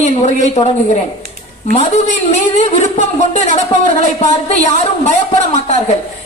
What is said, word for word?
என் உரையை தொடங்குகிறேன். மதுவின் மீது விருப்பம் கொண்டு நடப்பவர்களை பார்த்து யாரும் பயப்பட மாட்டார்கள்.